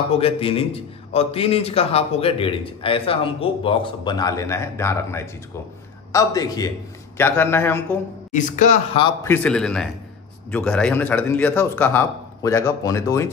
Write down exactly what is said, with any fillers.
हो गया तीन इंच और तीन इंच का हाफ हो गया डेढ़ इंच। ऐसा हमको बॉक्स बना लेना है, ध्यान रखना है चीज को। अब देखिए क्या करना है हमको, इसका हाफ फिर से ले लेना है। जो गहराई हमने साढ़े तीन लिया था उसका हाफ हो जाएगा पौने दो इंच